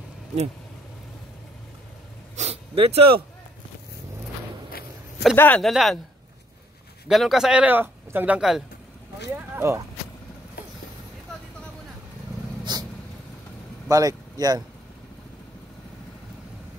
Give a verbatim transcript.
Nih. Diretso. Dandan, dandan. Ganon ka sa ere, oh. Isang dangkal. Oh, yeah. Oh. Dito, dito ka muna. Balik, yan.